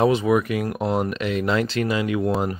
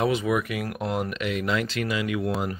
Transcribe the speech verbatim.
I was working on a nineteen ninety-one